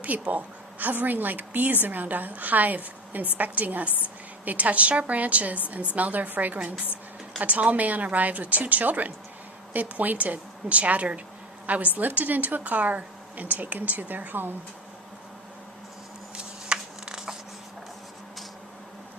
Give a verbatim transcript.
people hovering like bees around a hive, inspecting us. They touched our branches and smelled our fragrance. A tall man arrived with two children. They pointed and chattered. I was lifted into a car and taken to their home.